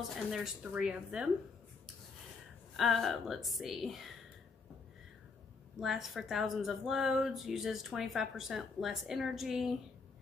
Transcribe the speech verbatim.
and there's three of them. Uh, let's see. Lasts for thousands of loads, uses twenty-five percent less energy.